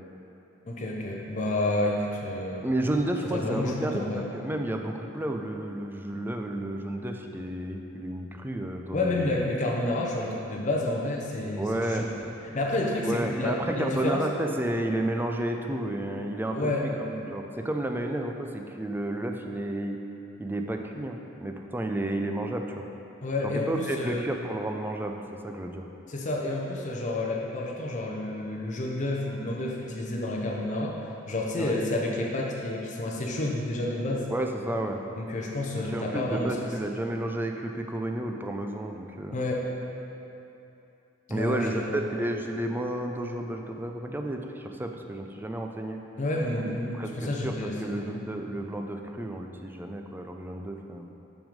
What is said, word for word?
OK, OK. Bah, écoute, heu, Mais jaune d'œuf, je crois que c'est totalement un le autre choix carré. devrait Même il y a beaucoup de plats où le le le le jaune d'œuf, il est il est mis cru, heu, dans Ouais, même les le carbonara, tu vois, le truc de base, en vrai, c'est c'est du Ouais. jaune d'œuf. Mais après, le truc, c'est Ouais, que mais la après la carbonara, différence tu sais, c'est il est mélangé et tout et il est un peu cuit quand Ouais. même, genre. C'est comme la mayonnaise un peu, c'est que le l'œuf, il est il est pas cuit, hein, mais pourtant il est il est mangeable, tu vois? Ouais Genre, et tu es en pas obligé plus, de le cuire pour heu le rendre mangeable, c'est ça que je veux dire. C'est ça et en plus, heu, genre, la plupart du temps, genre, le le jaune d'œuf ou le blanc d'œuf utilisé dans la carbonara, genre, tu sais, Ouais. heu, c'est avec les pâtes qui qui sont assez chaudes déjà de base. Ouais, c'est ça, ouais. Donc, heu, je pense, Et heu, puis tu en as plus, pas de vraiment base, ce tu l'as risque. déjà mélangé avec le pecorino ou le parmesan, donc heu Ouais. Mais Ouais, ouais, ouais, le je jaune d'œuf, il est il est moins dangereux. Bah, je devrais regarder des trucs sur ça parce que je me suis jamais renseigné. Ouais, moi non Mais c'est plus. C'est pour presque ça, j'ai sûr fait parce que le aussi jaune d'œuf le blanc d'œuf cru, on l'utilise jamais, quoi, alors que le jaune d'œuf, heu